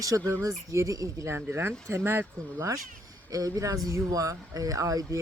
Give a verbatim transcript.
Yaşadığınız yeri ilgilendiren temel konular biraz yuva, aidiyet,